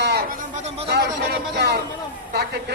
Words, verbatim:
তাকে